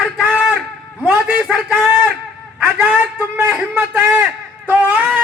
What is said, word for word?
सरकार, मोदी सरकार, अगर तुम में हिम्मत है तो